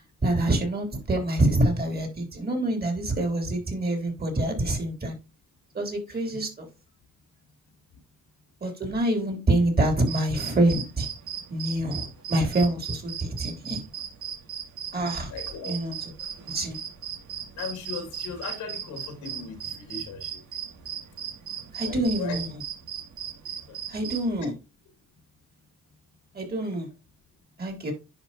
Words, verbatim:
that I should not tell my sister that we are dating, not knowing that this guy was dating everybody at the same time. It was a crazy stuff. But to not even think that my friend knew my friend was also dating him. Ah, Like, you know, to continue. and she was she was actually comfortable with the relationship. I don't Like, even why? know. I don't know. I don't know. I get.